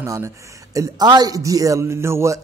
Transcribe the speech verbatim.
هنا الاي دي ال اللي هو